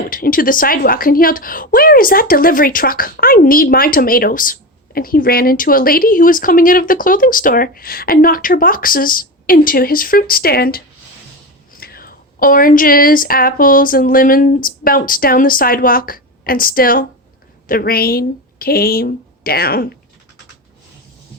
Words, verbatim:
into the sidewalk and yelled, "Where is that delivery truck? I need my tomatoes." And he ran into a lady who was coming out of the clothing store and knocked her boxes into his fruit stand. Oranges, apples, and lemons bounced down the sidewalk, and still the rain came down.